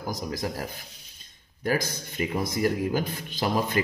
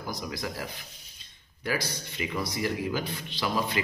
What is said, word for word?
summation f. That's frequency are given, sum of frequency